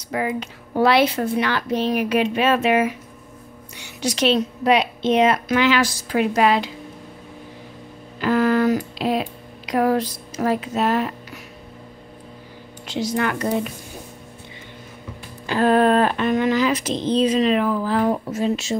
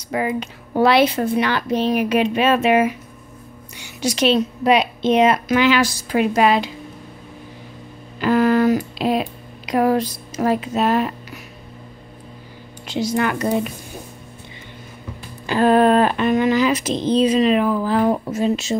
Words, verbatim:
life of not being a good builder. Just kidding. But yeah, my house is pretty bad. Um, it goes like that, which is not good. Uh, I'm gonna have to even it all out eventually.